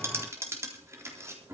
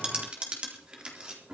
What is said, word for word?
(no speech)